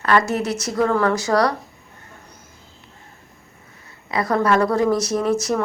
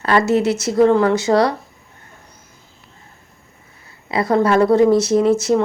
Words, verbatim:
আর দিয়ে দিচ্ছি গরুর মাংস। এখন ভালো করে মিশিয়ে নিচ্ছি